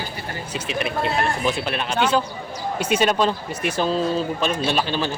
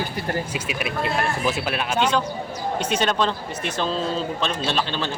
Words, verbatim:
sixty-three. sixty-three. Yung pala. Si Bossy pala nakapiso. Mistiso lang po, no? Mistisong bupalo. Nalaki naman, no?